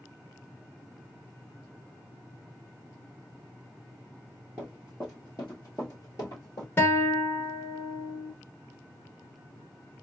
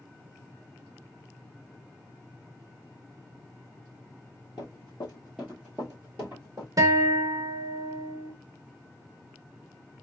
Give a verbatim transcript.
(no speech)